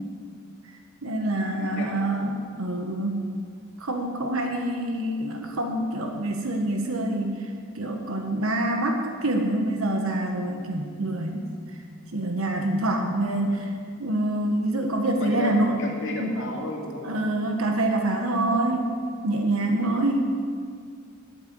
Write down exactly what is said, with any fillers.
Nên là ừ, không không hay đi, không kiểu ngày xưa ngày xưa thì kiểu còn ba mắt kiểu, nhưng bây giờ già rồi kiểu lười, chỉ ở nhà thỉnh thoảng nên, ừ, ví dụ có việc Ở gì lên Hà nhà Nội, cà phê cà pháo thôi đúng không? ờ, cà phê cà pháo thôi, nhẹ nhàng thôi.